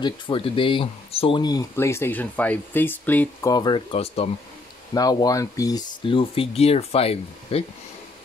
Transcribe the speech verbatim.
Project for today, Sony PlayStation five faceplate cover custom. Now One Piece Luffy Gear five. Okay,